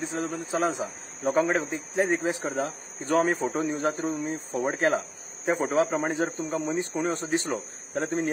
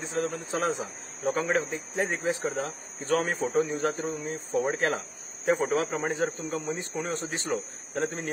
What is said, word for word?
दिसला तो चला आसा लोकांकडे फक्त इतलेच रिक्वेस्ट करता की जो आम्ही फोटो न्यूजा थ्रू मी फॉरवर्ड केला त्या फोटोवा प्रमाणे जर तुमकां मनीस कोणूय असो दिसलो जाल्यार तुम्ही